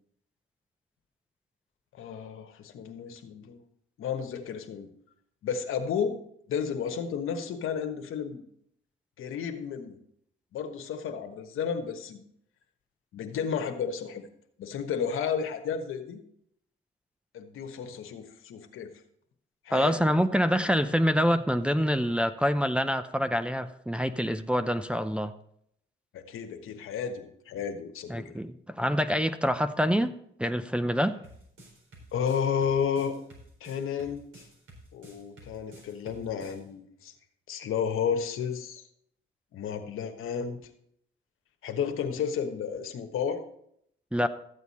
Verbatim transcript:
اه اسمه منه اسمه منه ما متذكر اسمه منه. بس ابوه دنزل واشنطن نفسه كان عنده فيلم قريب منه، برضه سفر عبر الزمن، بس بجد ما حقدر اشرح لك. بس انت لو هذه حاجات زي دي اديه فرصة، شوف شوف كيف خلاص، انا ممكن ادخل الفيلم دوت من ضمن القائمة اللي انا هتفرج عليها في نهاية الاسبوع ده ان شاء الله. اكيد اكيد حيعجبك حيعجبك صدقني. اكيد. عندك اي اقتراحات تانية غير الفيلم ده؟ اه تننت، وتاني تكلمنا عن سلو هورسز وماب لاند. حضرت المسلسل اسمه باور؟ لا.